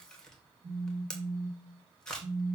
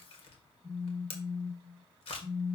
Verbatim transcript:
(no speech)